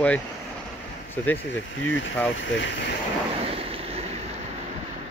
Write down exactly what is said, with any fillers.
way. So this is a huge house thing.